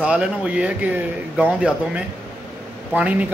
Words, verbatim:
साल है ना वो ये है कि गांव देहातों में पानी निकल